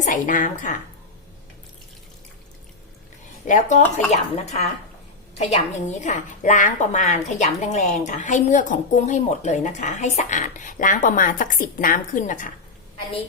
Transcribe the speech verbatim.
ใส่น้ำค่ะแล้วก็ขยำนะคะขยำอย่างนี้ค่ะล้างประมาณขยำแรงๆค่ะให้เมือกของกุ้งให้หมดเลยนะคะให้สะอาดล้างประมาณสักสิบน้ำขึ้นนะคะอันนี้